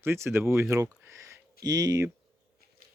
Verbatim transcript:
теплиці, де був ігрок. І